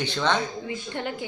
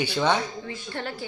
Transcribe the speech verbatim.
Vishwa Vitthal